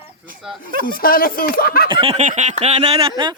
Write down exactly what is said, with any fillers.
Susa. Susa na susa. Ano, ano, ano?